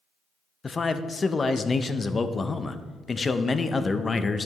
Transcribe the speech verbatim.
The five civilized nations of Oklahoma can show many other writers